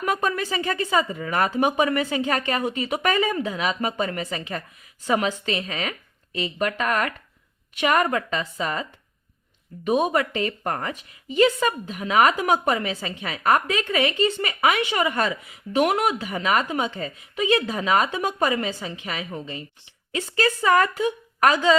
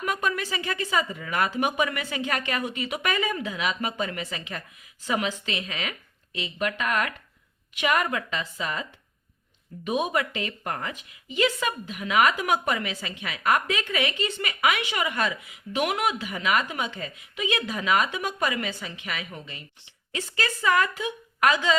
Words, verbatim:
धनात्मक परमेय संख्या के साथ ऋणात्मक परमेय संख्या क्या होती है? तो पहले हम धनात्मक परमेय संख्या समझते हैं। एक बट्टा आठ, चार बट्टा सात, दो बट्टे पांच, ये सब धनात्मक परमेय संख्याएं। आप देख रहे हैं कि इसमें अंश और हर दोनों धनात्मक है, तो ये धनात्मक परमेय संख्याएं हो गई। इसके साथ अगर